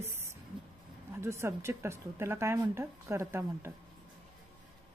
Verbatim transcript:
हा जो सब्जेक्ट असतो त्याला काय म्हणतात, कर्ता म्हणतात.